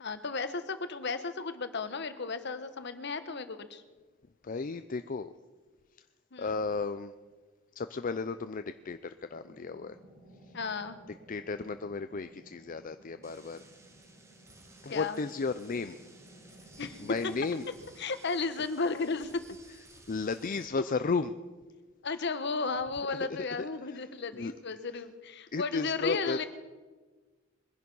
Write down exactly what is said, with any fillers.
हाँ तो वैसा सा कुछ वैसा सा कुछ बताओ ना मेरे को, वैसा सा समझ में है तुम्हें को कुछ? भाई देखो, हम्म। अम, सबसे पहले तो तुमने डिक्टेटर का नाम लिया हुआ है। हाँ। डिक्टेटर में तो मेरे को एक ही चीज याद आती है बार बार। क्या? What is your name? My name Allison burgers. लदीज was a room. अच्छा वो, हाँ वो वाला तो याद है मुझे, लदीज mushroom. It what is is your not real that. Name?